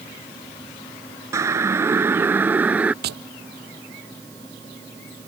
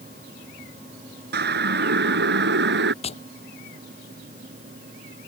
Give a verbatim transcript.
(no speech)